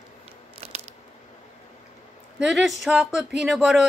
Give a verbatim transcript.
This is chocolate peanut butter